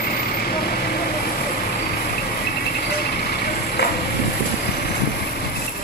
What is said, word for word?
(no speech)